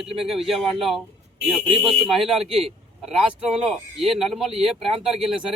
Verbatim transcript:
మీదుగా విజయవాడలో ఈ ఫ్రీ బస్సు మహిళలకి రాష్ట్రంలో ఏ నలుమూల ఏ ప్రాంతాలకు వెళ్ళినా సరే